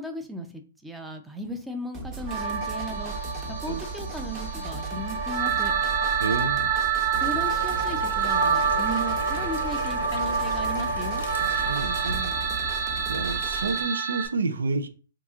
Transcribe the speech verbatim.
窓口の設置や外部専門家との連携など、サポート強化の動きが広がっています。へえ。相談しやすい職場は今後さらに増えていく可能性がありますよ。そうですね。じゃあ、相談しやすい雰囲気